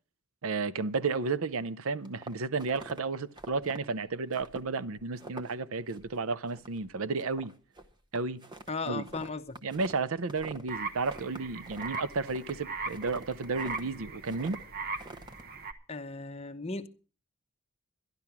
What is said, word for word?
آه كان بادئ او بالذات يعني انت فاهم بالذات ان ريال خد اول ست بطولات يعني، فنعتبر دوري الابطال بدا من اتنين وستين ولا حاجه، فهي كسبته بعدها بخمس سنين، فبدري قوي قوي اه اه قوي. فاهم قصدك. يعني ماشي، على سيره الدوري الانجليزي تعرف تقول لي يعني مين اكتر فريق كسب دوري الابطال في الدوري الانجليزي وكان مين؟ آه مين